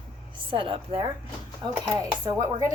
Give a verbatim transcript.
set up there. Okay, so what we're going